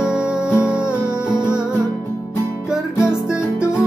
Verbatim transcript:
(no speech)